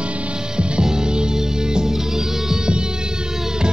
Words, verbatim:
(no speech)